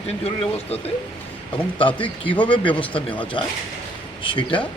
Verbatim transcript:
জরুরি অবস্থাতে এবং তাতে কিভাবে ব্যবস্থা নেওয়া যায় সেটা